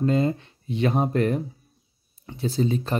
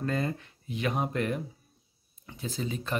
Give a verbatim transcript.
ने यहाँ पे जैसे लिखा